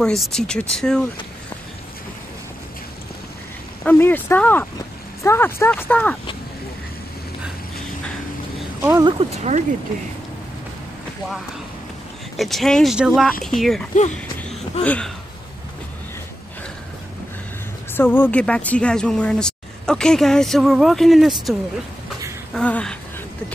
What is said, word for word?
for his teacher too. Amir, stop! Stop, stop, stop! Oh, look what Target did. Wow. It changed a lot here. So we'll get back to you guys when we're in the store. Okay guys, so we're walking in the store. Uh,